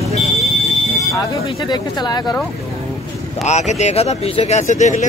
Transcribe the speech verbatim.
आगे पीछे देख के चलाया करो। तो आगे देखा था, पीछे कैसे देख ले।